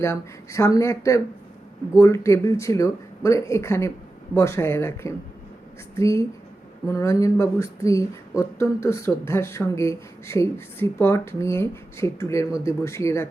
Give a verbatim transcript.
सामने একটা গোল টেবিল ছিল, বলে এখানে বসায় রাখেন। স্ত্রী মনোরঞ্জনবাবুর স্ত্রী অত্যন্ত শ্রদ্ধার সঙ্গে সেই শ্রীপট নিয়ে সেই টুলের মধ্যে বসিয়ে রাখেন।